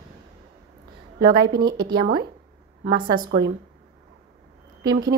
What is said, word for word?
লগাই পিনি এতিয়া মই মাসাজ কৰিম ক্ৰীমখিনি